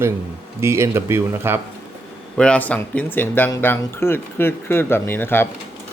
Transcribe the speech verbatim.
หนึ่ง ดี เอ็น ดับเบิลยู นะครับเวลาสั่งพิมพ์เสียงดังๆคลืดคลืดคลืดแบบนี้นะครับ